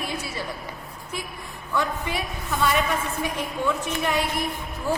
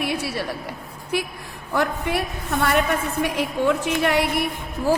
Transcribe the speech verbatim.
ये चीज़ अलग है, ठीक। और फिर हमारे पास इसमें एक और चीज़ आएगी, वो